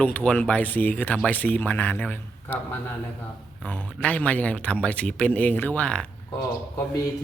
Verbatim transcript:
ลุงทวนใบสีคือทำใบสีมานานแล้วครับมานานแล้วครับอ๋อได้มายังไงทำใบสีเป็นเองหรือว่าก็ก็มี